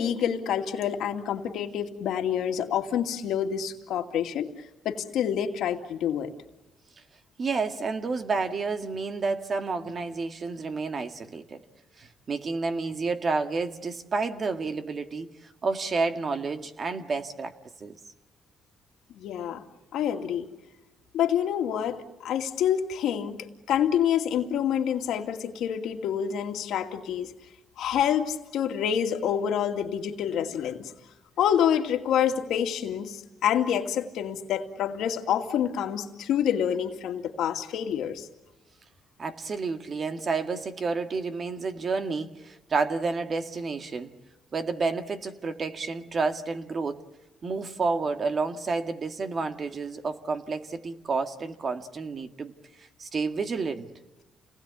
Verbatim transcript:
Legal, cultural, and competitive barriers often slow this cooperation, but still they try to do it. Yes, and those barriers mean that some organizations remain isolated, making them easier targets despite the availability of shared knowledge and best practices. Yeah, I agree. But you know what? I still think continuous improvement in cybersecurity tools and strategies helps to raise overall the digital resilience. Although it requires the patience and the acceptance that progress often comes through the learning from the past failures. Absolutely, and cybersecurity remains a journey rather than a destination where the benefits of protection, trust, and growth move forward alongside the disadvantages of complexity, cost, and constant need to stay vigilant.